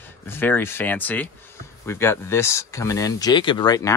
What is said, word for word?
Very fancy. We've got this coming in. Jacob right now